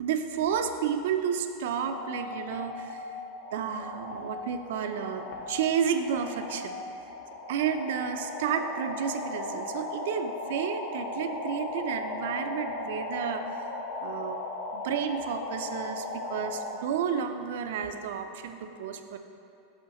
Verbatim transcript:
They force people to stop, like, you know, the what we call uh, chasing perfection, and uh, start producing results. So in a way, deadline create an environment where the uh, brain focuses, because no longer has the option to postpone.